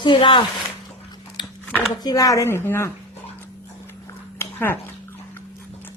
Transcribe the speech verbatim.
ซีลาวเอาบักซีลาวได้หนิพี่น้องค่ะ